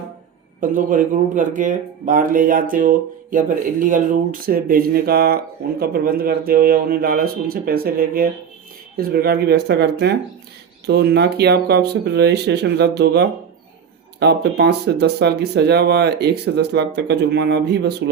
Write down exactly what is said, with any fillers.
बंदों को रिक्रूट करके बाहर ले जाते हो या फिर इलीगल रूट से भेजने का उनका प्रबंध करते हो या उन्हें लालच उनसे पैसे लेके इस प्रकार की व्यवस्था करते हैं, तो ना कि आपका आपसे रजिस्ट्रेशन रद्द होगा, आप पे पाँच से दस साल की सज़ा व एक से दस लाख तक का जुर्माना भी वसूल